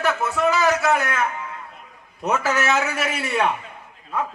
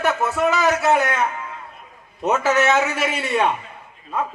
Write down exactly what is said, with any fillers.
கொசோலா இருக்காளே போட்டதை யாருன்னு தெரியலையா?